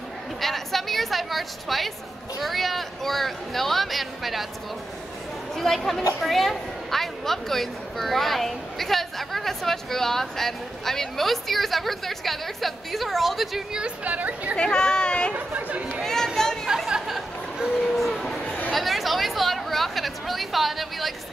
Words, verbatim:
And some years I've marched twice, Berea or Noam, and my dad's school. Do you like coming to Berea? I love going to Berea. Why? Because everyone has so much ruach, and I mean, most years everyone's there together, except these are all the juniors that are here. Say hi. And there's always a lot of ruach, and it's really fun, and we like